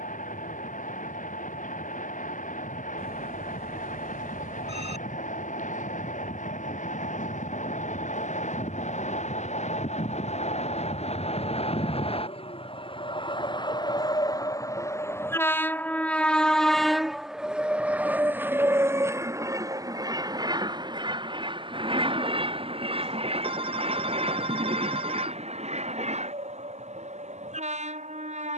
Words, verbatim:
(no speech)